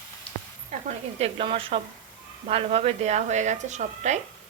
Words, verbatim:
এখন কিন্তু এগুলো আমার সব ভালোভাবে দেওয়া হয়ে গেছে সবটাই।